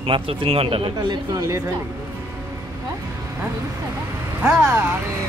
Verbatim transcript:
মাত্র তিন ঘন্টা লেট লেট হয় নাকি? হ্যাঁ হ্যাঁ আরে